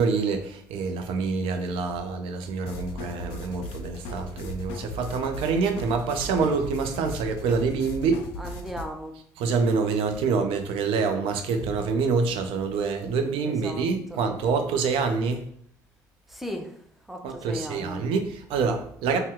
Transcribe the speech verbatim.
E la famiglia della, della signora comunque è molto benestante, quindi non si è fatta mancare niente. Ma passiamo all'ultima stanza, che è quella dei bimbi. Andiamo. Così almeno vediamo un attimino. Abbiamo detto che lei ha un maschietto e una femminuccia, sono due, due bimbi. Esatto. Di quanto? otto sei anni? Sì, otto sei anni. Allora, la